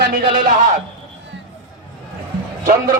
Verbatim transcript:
निघालेला आहात. चंद्र